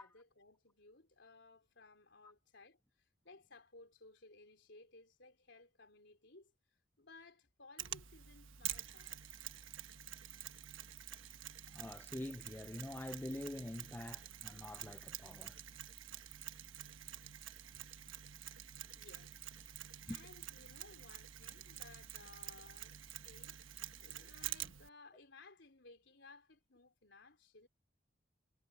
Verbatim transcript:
other contribute uh, from outside, like support social initiatives, like help communities. But politics isn't my path. Uh, same here. You know, I believe in impact and not like a power. Yes. And you know one thing that uh, strange, like uh, imagine waking up with no financial